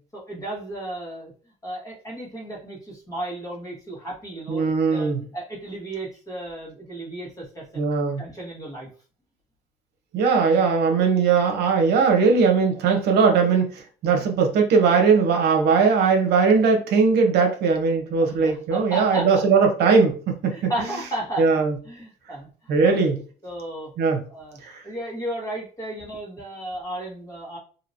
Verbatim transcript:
So it does uh, uh, a- anything that makes you smile or makes you happy. You know, it uh, Mm, uh, it alleviates uh, it alleviates the stress and yeah. tension in your life. Yeah, yeah. I mean, yeah, uh, yeah. Really, I mean, thanks a lot. I mean, that's a perspective. I didn't. Why, why, I, why didn't I think it that way? I mean, it was like, oh, yeah. I lost a lot of time. Yeah, really. So Yeah. uh, yeah, you're right. Uh, you know, the, our, in, uh,